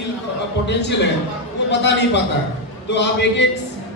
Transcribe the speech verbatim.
Potential है वो पता नहीं पाता है। तो आप एक एक